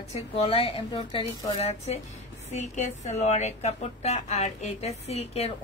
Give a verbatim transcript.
আছে গলায় এমব্রয়ডারি করা আছে সিল্কের সালোয়ারের কাপড়টা আর এটা সিল্কের